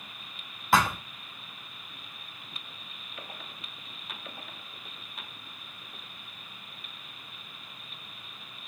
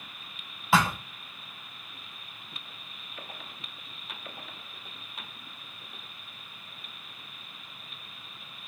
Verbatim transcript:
(no speech)